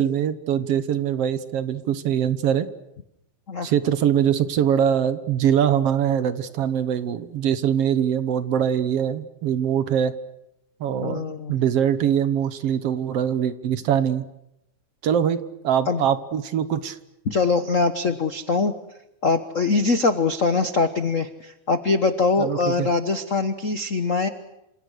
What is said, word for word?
में, तो जैसलमेर भाई इसका बिल्कुल सही आंसर है। क्षेत्रफल में जो सबसे बड़ा जिला हमारा है राजस्थान में भाई, वो जैसलमेर ही है। बहुत बड़ा एरिया है, रिमोट है और हम्म, डिजर्ट ही है मोस्टली, तो पूरा रेगिस्तान ही है। चलो भाई, आप अब आप पूछ लो कुछ। चलो मैं आपसे पूछता हूँ। आप इजी सा पूछता हूँ ना स्टार्टिंग में। आप ये बताओ, चलो ठीक अ, है। राजस्थान की सीमाएं